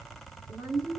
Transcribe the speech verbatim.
London